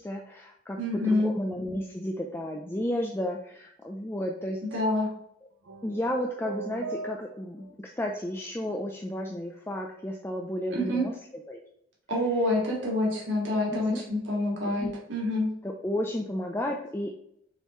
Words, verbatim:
как Мгм. по-другому на мне сидит эта одежда. Вот, то есть Да. я вот как бы, знаете, как, м, кстати, еще очень важный факт, я стала более Мгм. выносливой. О, это точно, да, это Знаете, очень помогает. Мгм. это очень помогает. И